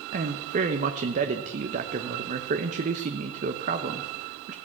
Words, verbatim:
I am very much indebted to you, Doctor Mortimer, for introducing me to a problem